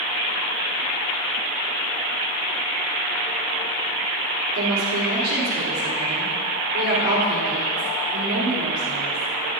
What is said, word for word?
There must be mentions for this item. We are all candidates, and no more size.